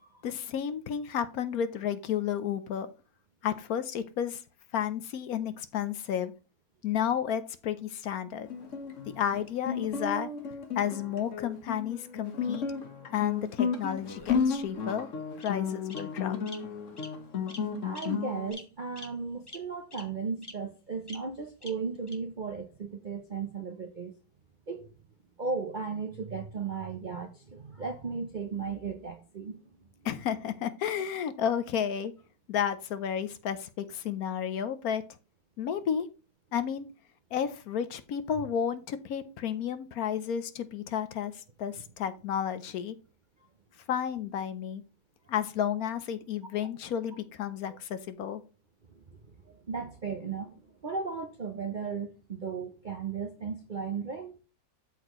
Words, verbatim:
The same thing happened with regular Uber. At first, it was fancy and expensive. Now it's pretty standard. The idea is that as more companies compete and the technology gets cheaper, prices will drop. I guess I'm still not convinced this is not just going to be for executives and celebrities. Like, oh, I need to get to my yacht. Let me take my air taxi. Okay, that's a very specific scenario, but maybe. I mean, if rich people want to pay premium prices to beta test this technology, fine by me, as long as it eventually becomes accessible. That's fair enough. What about uh, weather, though? Can these things fly in rain?